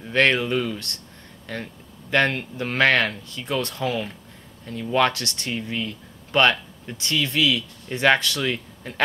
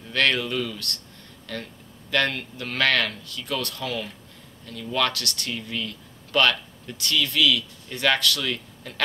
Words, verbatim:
they lose. And then the man, he goes home and he watches T V. But the T V is actually